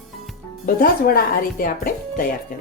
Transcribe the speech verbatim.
બધા જ વડા આ રીતે આપણે તૈયાર કરી